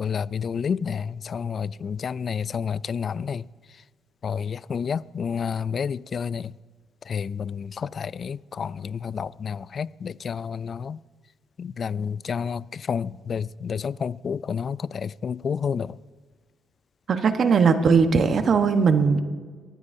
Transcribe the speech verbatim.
gọi là video clip nè, xong rồi truyện tranh này, xong rồi tranh ảnh này, rồi dắt dắt à, bé đi chơi này, thì mình có thể còn những hoạt động nào khác để cho nó làm cho cái phong đời, đời sống phong phú của nó có thể phong phú hơn nữa. Thật ra cái này là tùy trẻ thôi, mình